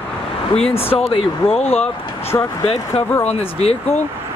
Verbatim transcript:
We installed a roll-up truck bed cover on this vehicle.